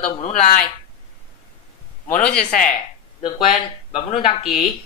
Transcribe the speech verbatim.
thông một nút like, một nút chia sẻ. Đừng quên bấm nút đăng ký